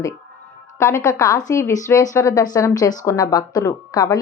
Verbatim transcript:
కనుక కాశీ విశ్వేశ్వర దర్శనం చేసుకున్న భక్తులు కవళి